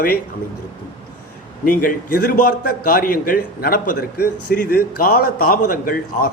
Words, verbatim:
அமைந்திருக்கும். நீங்கள் எதிர்பார்த்த காரியங்கள் நடப்பதற்கு சிறிது கால தாமதங்கள் ஆகும்.